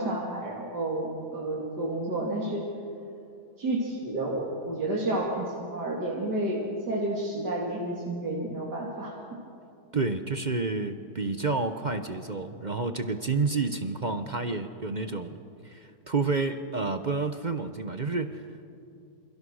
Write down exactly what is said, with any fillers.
上来，然后呃做工作，但是具体的我我觉得是要看情况而变，因为现在这个时代就是日新月异，没有办法。对，就是比较快节奏，然后这个经济情况它也有那种突飞，呃，不能说突飞猛进吧，就是